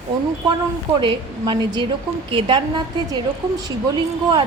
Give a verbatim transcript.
অনুকরণ করে, মানে যেরকম কেদারনাথে যেরকম শিবলিঙ্গ